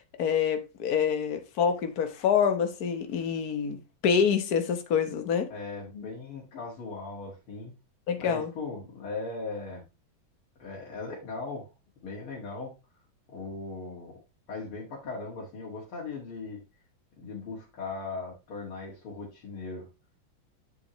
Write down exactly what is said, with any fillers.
é, é, foco em performance e pace, essas coisas, né? É bem casual, assim. Mas, Legal. pô, é, é, é legal, bem legal. O, faz bem pra caramba, assim. Eu gostaria de, de buscar tornar isso rotineiro.